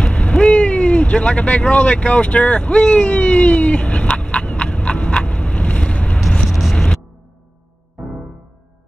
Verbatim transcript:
Whee! Just like a big roller coaster. Whee!